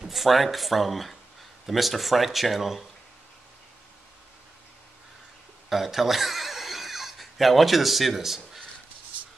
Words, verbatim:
Frank from the Mister Frank channel uh, telling... yeah, I want you to see this.